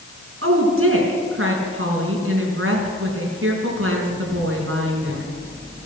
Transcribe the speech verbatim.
"Oh, Dick!" cried Polly, in a breath, with a fearful glance at the boy lying there.